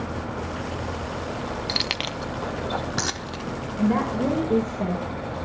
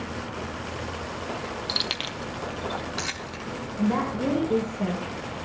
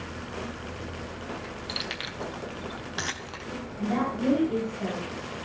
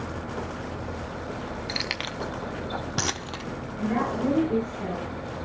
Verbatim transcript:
And that really is so.